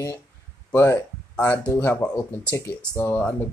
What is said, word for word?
But I do have an open ticket, so I know